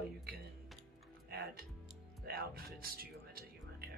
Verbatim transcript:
You can add the outfits to your MetaHuman character.